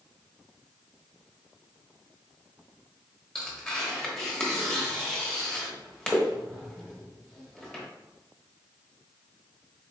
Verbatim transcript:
(no speech)